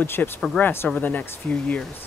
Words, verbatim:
chips progress over the next few years.